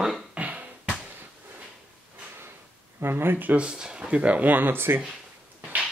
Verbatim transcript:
I might just do that one. Let's see.